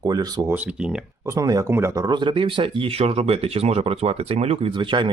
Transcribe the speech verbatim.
колір свого світіння. Основний акумулятор розрядився, і що ж робити? Чи зможе працювати цей малюк від звичайної